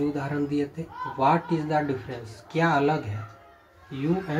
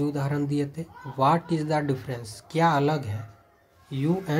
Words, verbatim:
उदाहरण दिए थे, व्हाट इज द डिफरेंस, क्या अलग है, यू एंड